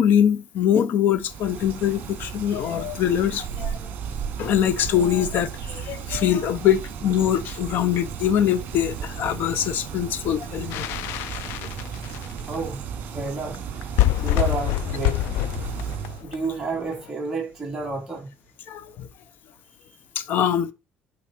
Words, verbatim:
lean more towards contemporary fiction or thrillers. I like stories that feel a bit more grounded, even if they have a suspenseful element. Oh, thriller. Thriller are great. Do you have a favorite thriller author? Um,